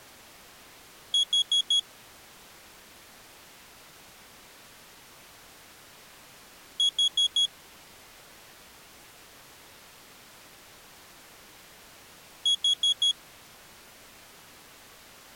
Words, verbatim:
(no speech)